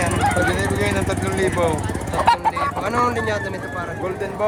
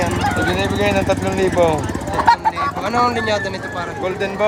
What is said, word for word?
So, binibigay ng tatlong libo. tatlong libo. Ano ang linyado nito para? Golden ba?